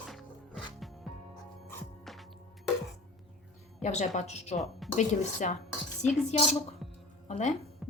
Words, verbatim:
Я вже бачу, що виділився сік з яблук, але